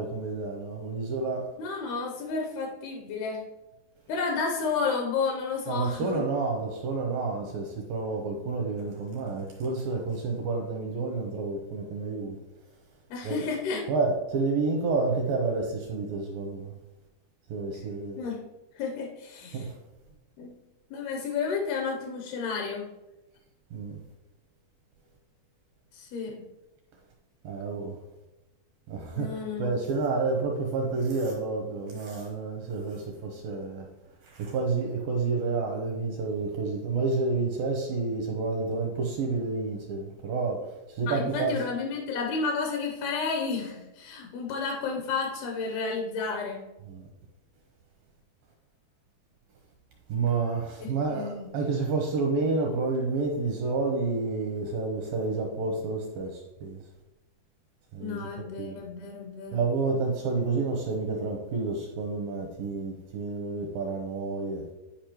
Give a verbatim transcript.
Come da un'isola? No, no, super fattibile. Però da solo, boh, non lo so. No, da solo no, da solo no, se si trova qualcuno che viene con me, forse con centoquaranta milioni non trovo qualcuno che mi aiuti. Eh, Guarda, se li vinco anche te verresti subito secondo me. Se dovessi vedere. Vabbè, sicuramente è un ottimo scenario. Mm. Sì. Eh, oh. Mm. Per scenare è proprio fantasia proprio, ma se, se fosse è quasi, è quasi irreale vincere così. Ma se vincessi è impossibile vincere, però se Ma infatti facile. Probabilmente la prima cosa che farei un po' d'acqua in faccia per realizzare. Ma, ma anche se fossero meno, probabilmente di soldi sarebbe, sarei già a posto lo stesso, penso. No, è vero, è vero, è vero. Avevo tanti soldi così non sei mica tranquillo, secondo me, ti, ti vengono le paranoie.